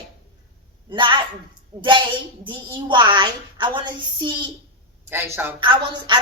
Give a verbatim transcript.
not they, D E Y. I want to see. Hey, so I want to.